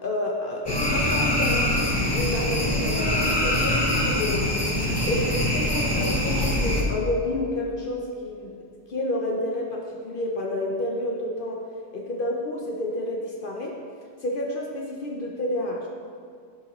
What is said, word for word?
un hobby ou quelque chose qui, qui est leur intérêt particulier pendant une période de temps et que d'un coup cet intérêt disparaît, c'est quelque chose de spécifique de T D A H.